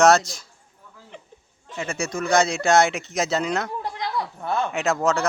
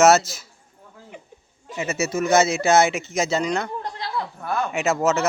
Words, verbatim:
গাছ, এটা তেঁতুল গাছ, এটা এটা কি গাছ জানি না, এটা বট গাছ।